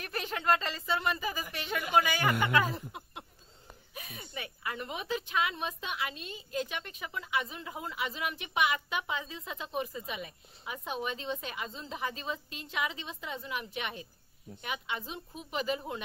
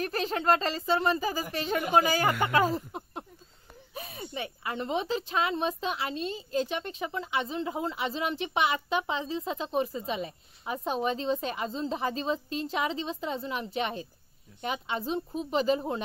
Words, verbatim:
मी patient वाटायला sir म्हणतातच patient कोण आहे आता कळालं. नाही अनुभव तर छान मस्त आणि याच्यापेक्षा पण अजून राहून अजून आमची आता पाच दिवसाचा कोर्स चाललाय. आज सव्वा दिवस आहे, अजून दहा दिवस तीन चार दिवस तर अजून आमचे आहेत. त्यात अजून खूप बदल होणार.